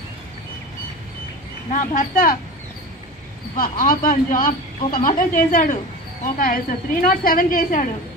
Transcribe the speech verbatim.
నా భర్త ఒక మర్డర్ చేశాడు, ఒక త్రీ నాట్ సెవెన్ చేశాడు,